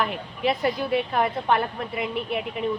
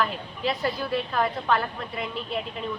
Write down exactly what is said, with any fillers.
आहे. या सजीव देखाव्याचं पालकमंत्र्यांनी या ठिकाणी